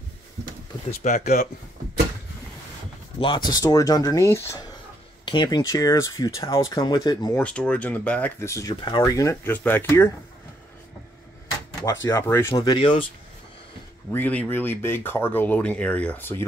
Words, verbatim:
Put this back up. Lots of storage underneath. Camping chairs, a few towels come with it, more storage in the back. This is your power unit just back here. Watch the operational videos. Really, really big cargo loading area. So you